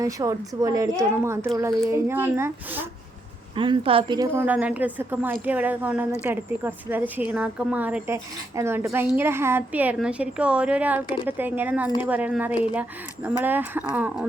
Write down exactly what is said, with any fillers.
Shorts പോലെ എടുത്തെന്ന് മാത്രമേ ഉള്ളൂ. അത് കഴിഞ്ഞ് വന്ന് പാപ്പിനെ കൊണ്ടുവന്ന ഡ്രസ്സൊക്കെ മാറ്റി അവിടെ കൊണ്ടുവന്ന് കിടത്തി കുറച്ച് നേരം ക്ഷീണമൊക്കെ മാറട്ടെ അതുകൊണ്ട് ഭയങ്കര ഹാപ്പി ആയിരുന്നു. ശരിക്കും ഓരോരോ ആൾക്കാരുടെ അടുത്ത് എങ്ങനെ നന്ദി പറയണമെന്നറിയില്ല. നമ്മൾ